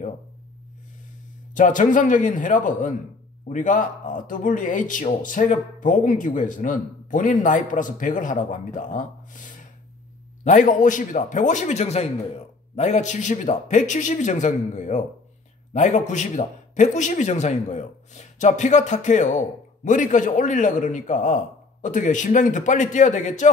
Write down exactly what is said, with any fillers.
자, 정상적인 혈압은 우리가 더블유 에이치 오 세계보건기구에서는 본인 나이 플러스 백을 하라고 합니다. 나이가 오십이다. 백오십이 정상인 거예요. 나이가 칠십이다. 백칠십이 정상인 거예요. 나이가 구십이다. 백구십이 정상인 거예요. 자, 피가 탁해요. 머리까지 올리려고 그러니까 어떻게 심장이 더 빨리 뛰어야 되겠죠?